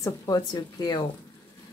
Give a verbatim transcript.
Support your girl.